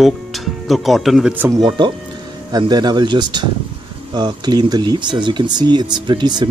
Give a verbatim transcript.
soaked the cotton with some water, and then I will just uh, clean the leaves. As you can see, it's pretty simple.